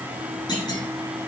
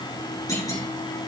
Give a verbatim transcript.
(no speech)